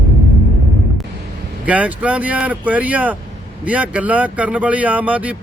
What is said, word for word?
ਗੈਂਗਸਟਰਾਂ ਦੀਆਂ ਇਨਕੁਆਇਰੀਆਂ ਦੀਆਂ ਗੱਲਾਂ ਕਰਨ ਵਾਲੀ ਆਮ ਆਦਮੀ